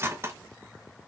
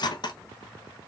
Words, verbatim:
(no speech)